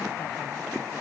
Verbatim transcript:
(no speech)